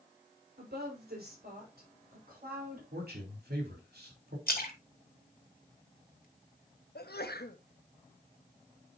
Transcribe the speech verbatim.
Above this spot, a cloud... Fortune favored us. For